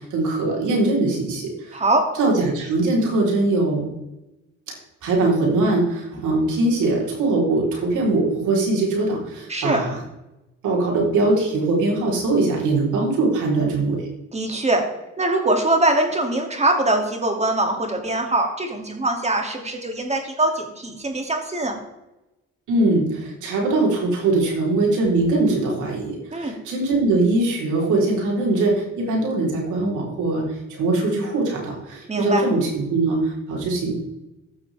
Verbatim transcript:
的可验证的信息。好，造假常见特征有排版混乱，嗯，拼写错误、图片模糊或信息遮挡。是。把报告的标题或编号搜一下，也能帮助判断真伪。的确，那如果说外文证明查不到机构官网或者编号，这种情况下是不是就应该提高警惕，先别相信啊？嗯，查不到出处的权威证明更值得怀疑。嗯，真正的医学或健康认证一般都能在官网或权威数据库查到。遇到这种明白。情况呢，保持警